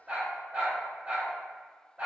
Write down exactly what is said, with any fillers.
(no speech)